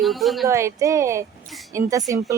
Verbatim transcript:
YouTube లో అయితే ఇంత సింపుల్